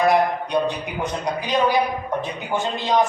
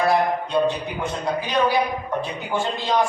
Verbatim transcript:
ये objective question का clear हो गया। ऑब्जेक्टिव क्वेश्चन भी यहाँ